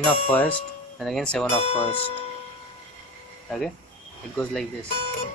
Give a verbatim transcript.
of first and again seven of first. Okay, it goes like this.